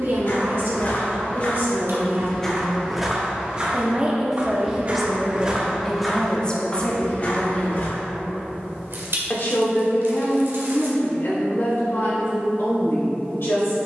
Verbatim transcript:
They might infer he was the murderer, and violence would certainly be running. That showed that the town was clean and left behind only just